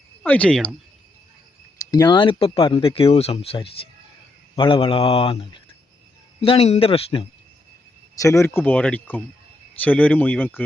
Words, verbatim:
അത് ചെയ്യണം. ഞാനിപ്പോൾ പറഞ്ഞതൊക്കെയോ സംസാരിച്ച് വളവളാന്നുള്ളത്. ഇതാണ് എൻ്റെ പ്രശ്നം. ചിലർക്ക് ബോറടിക്കും, ചിലർ മുഴുവൻ